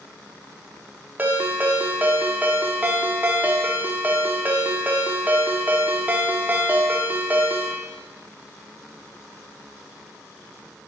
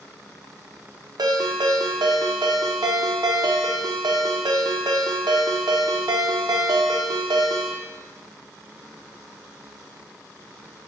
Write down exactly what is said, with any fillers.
(no speech)